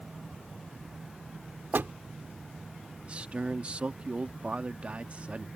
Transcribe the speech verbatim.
Stern's sulky old father died suddenly.